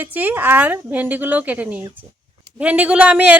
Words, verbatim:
আর ভেন্ডিগুলোও কেটে নিয়েছি। ভেন্ডিগুলো আমি